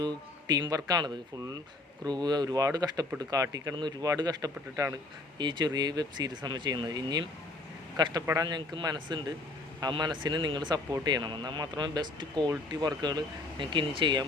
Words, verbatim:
Team വർക്കാണിത്. Full crew ഒരുപാട് കഷ്ടപ്പെട്ട് കാട്ടിക്കിടന്ന് ഒരുപാട് കഷ്ടപ്പെട്ടിട്ടാണ് ഈ ചെറിയ വെബ് സീരീസ് നമ്മൾ ചെയ്യുന്നത്. ഇനിയും കഷ്ടപ്പെടാൻ ഞങ്ങൾക്ക് മനസ്സുണ്ട്. ആ മനസ്സിന് നിങ്ങൾ സപ്പോർട്ട് ചെയ്യണം. എന്നാൽ മാത്രമേ ബെസ്റ്റ് ക്വാളിറ്റി വർക്കുകൾ ഞങ്ങൾക്ക് ഇനി ചെയ്യാം.